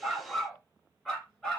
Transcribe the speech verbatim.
(no speech)